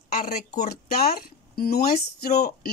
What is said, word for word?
a recortar nuestro